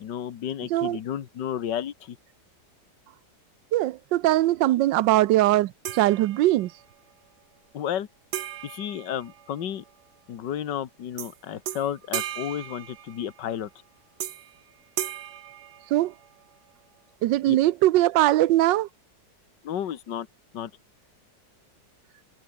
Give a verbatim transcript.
You know, being a kid, you So, don't know reality. yes, so tell me something about your childhood dreams. Well, you see, um, for me, growing up, you know, I felt I've always wanted to be a pilot. So, is it Yeah, late to be a pilot now? no, it's not. Not.